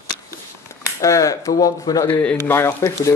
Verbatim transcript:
Uh, for once, we're not doing it in my office. We're doing